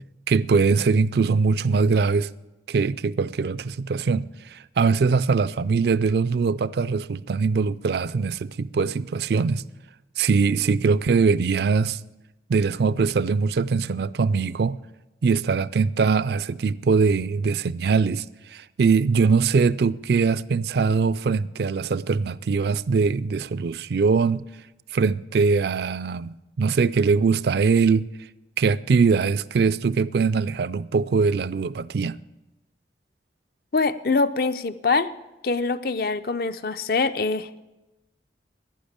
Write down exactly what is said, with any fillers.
que pueden ser incluso mucho más graves que, que cualquier otra situación. A veces hasta las familias de los ludópatas resultan involucradas en este tipo de situaciones. Sí, sí creo que deberías, deberías como prestarle mucha atención a tu amigo y estar atenta a ese tipo de, de señales. Eh, yo no sé tú qué has pensado frente a las alternativas de, de solución, frente a, no sé, qué le gusta a él, qué actividades crees tú que pueden alejarlo un poco de la ludopatía. Pues lo principal, que es lo que ya él comenzó a hacer, es